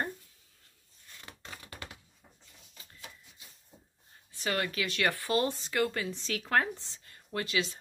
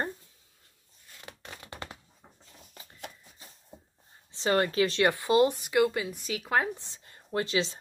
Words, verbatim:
So it gives you a full scope and sequence, which is